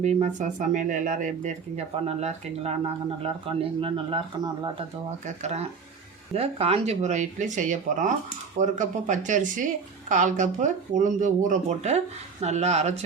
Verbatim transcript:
மீமாசா சமையல் எல்லோரும் எப்படி இருக்கீங்கப்பா? நல்லா இருக்கீங்களா? நாங்கள் நல்லா இருக்கோம். நீங்களும் நல்லா இருக்கணும். நல்லாட்ட துவா கேட்குறேன். இந்த காஞ்சிபுரம் இட்லி செய்ய போகிறோம். ஒரு கப்பு பச்சரிசி, கால் கப்பு உளுந்து ஊற போட்டு நல்லா அரைச்சி